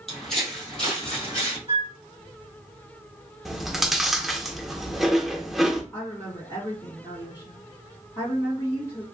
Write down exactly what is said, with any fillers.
I remember everything, Alyosha. I remember you took